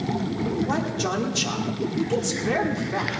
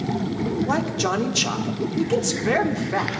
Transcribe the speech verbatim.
Like Johnny Chop, he gets very fat.